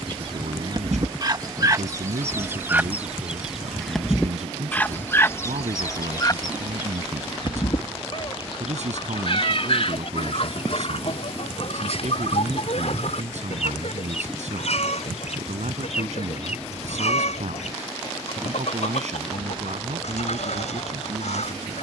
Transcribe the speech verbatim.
Because the movement of the leader force and change of interval while these operations are quite infrequent. So this is common for all the operations of the sun, since every minute period inside the needs its sun. The latter functionary solves problems, but the operation only does not relate to the future